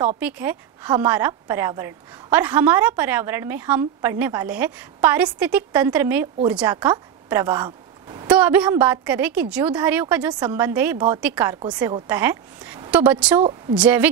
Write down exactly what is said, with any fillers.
Topic है हमारा पर्यावरण, और हमारा पर्यावरण में हम पढ़ने वाले हैं पारिस्थितिक तंत्र में ऊर्जा का प्रवाह। तो अभी हम बात कर रहे हैं कि जीवधारियों का जो संबंध है ये भौतिक कारकों से होता है। तो बच्चों, जैविक